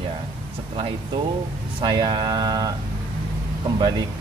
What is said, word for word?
Ya, setelah itu saya kembali